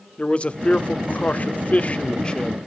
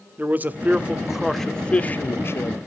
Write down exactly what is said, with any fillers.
There was a fearful crush of fish in the chip.